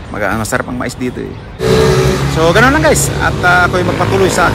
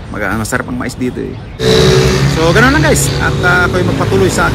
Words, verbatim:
Mag masarap ang mais dito eh. So, ganoon lang guys. At uh, ako'y magpatuloy sa